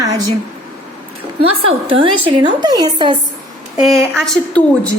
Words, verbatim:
Um assaltante, ele não tem essas é, atitudes.